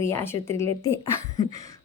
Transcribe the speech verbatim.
ഈ ആശുപത്രിയിലെത്തി.